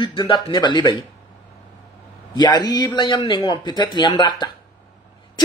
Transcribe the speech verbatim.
dindat ne ba lebay yari bla yam ne ngom peut-être yam rakta